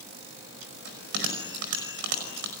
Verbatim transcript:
(no speech)